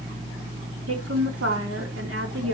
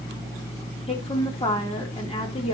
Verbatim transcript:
Take from the fire and add the yolks